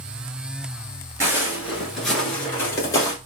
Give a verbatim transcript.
(no speech)